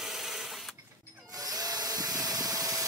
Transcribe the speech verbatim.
(no speech)